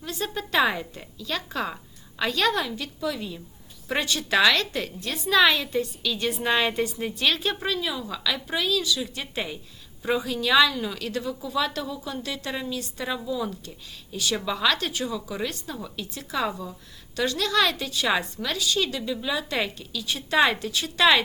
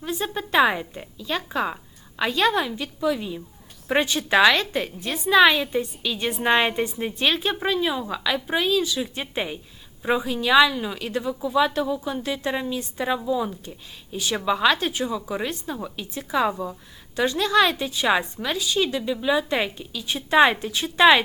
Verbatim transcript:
Ви запитаєте, яка? А я вам відповім. Прочитаєте – дізнаєтесь. І дізнаєтесь не тільки про нього, а й про інших дітей. Про геніального і дивакуватого кондитера містера Вонки. І ще багато чого корисного і цікавого. Тож не гайте час, мерщій до бібліотеки і читайте, читайте.